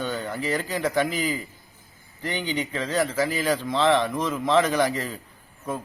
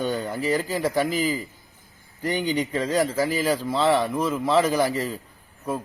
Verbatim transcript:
அங்கே இருக்கின்ற தண்ணி தேங்கி நிற்கிறது. அந்த தண்ணியில் மா நூறு மாடுகள் அங்கே